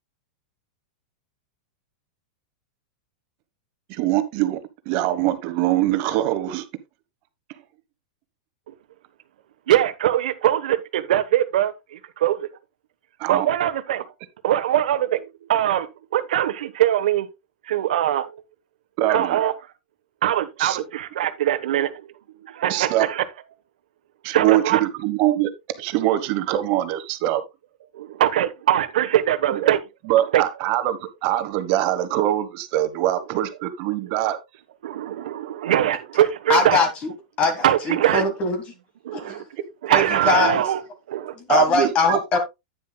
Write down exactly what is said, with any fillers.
You want you want y'all want the room to close. Yeah, close, yeah, close it if, if that's it, bro. You can close it. But one other thing, one, one other thing. Um, what time did she tell me to uh come on? I was I was distracted at the minute. She wants you to come on it. She wants you to come on that stuff. Okay, all right, appreciate that, brother. Thank you. But Thank I, I, don't, I forgot how to close this thing. Do I push the three dots? Yeah, push the three I dots. got you. I got oh, you. Thank you, guys. All right. I hope.